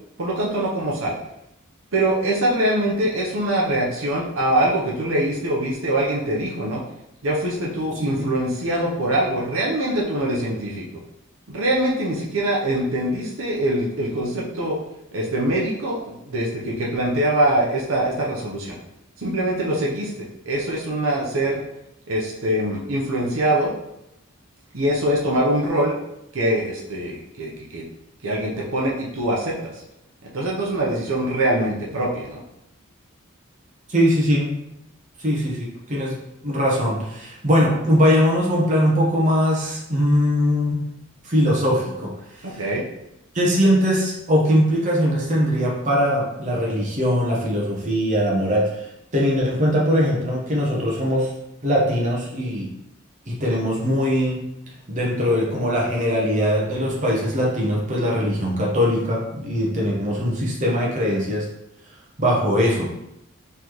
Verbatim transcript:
por lo tanto no como sal. Pero esa realmente es una reacción a algo que tú leíste o viste o alguien te dijo, ¿no? Ya fuiste tú influenciado por algo. Realmente tú no eres científico. Realmente ni siquiera entendiste el, el concepto este, médico desde que, que planteaba esta, esta resolución. Simplemente lo seguiste. Eso es una, ser este, influenciado, y eso es tomar un rol que, este, que, que, que, que alguien te pone y tú aceptas. Entonces esto es una decisión realmente propia, ¿no? Sí, sí, sí. Sí, sí, sí. Tienes razón. Bueno, vayámonos a un plano un poco más mmm, filosófico. Okay. ¿Qué sientes o qué implicaciones tendría para la religión, la filosofía, la moral? Teniendo en cuenta, por ejemplo, que nosotros somos latinos y, y tenemos muy dentro de como la generalidad de los países latinos, pues la religión católica, y tenemos un sistema de creencias bajo eso.